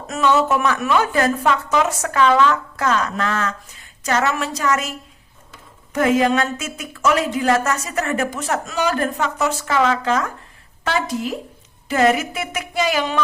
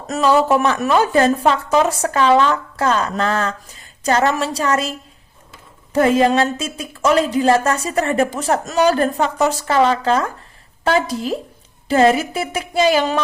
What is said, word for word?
nol koma nol dan faktor skala K. Nah, cara mencari bayangan titik oleh dilatasi terhadap pusat nol dan faktor skala K tadi dari titiknya yang